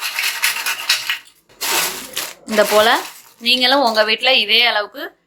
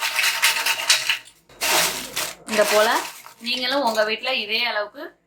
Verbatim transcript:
இந்த போல் நீங்களும் உங்கள் வீட்டில் இதே அளவுக்கு